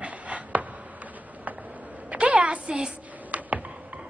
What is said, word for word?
¿Qué haces?